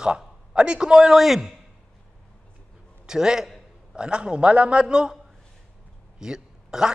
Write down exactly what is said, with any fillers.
אני כמו אלוהים. תראה, אנחנו מה למדנו? רק